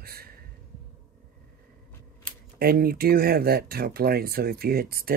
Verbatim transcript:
And you do have that top line, so if you had stepped